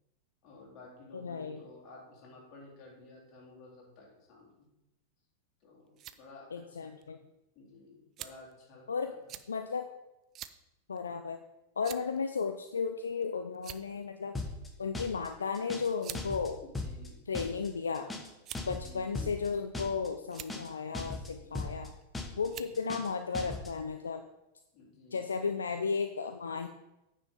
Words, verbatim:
और बाकी लोगों ने राइट। तो आत्मसमर्पण ही कर दिया था मुगल सत्ता के सामने। तो बड़ा अच्छा। एग्जैक्टली। जी, बड़ा अच्छा और लगता था। मतलब बराबर। और मतलब मैं सोचती हूँ कि उन्होंने मतलब उनकी माता ने जो उनको जी, ट्रेनिंग दिया, बचपन से जो उनको समझाया सिखाया, वो कितना महत्व रखता है। मतलब जी, जैसे अभी मैं भी एक माँ